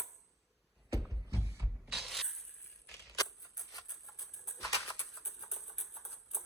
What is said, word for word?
(no speech)